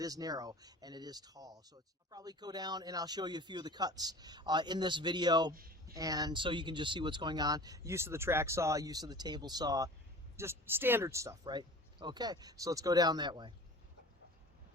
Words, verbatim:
It is narrow and it is tall. So it's, I'll probably go down and I'll show you a few of the cuts uh, in this video, and so you can just see what's going on. Use of the track saw, use of the table saw, just standard stuff, right? Okay, so let's go down that way.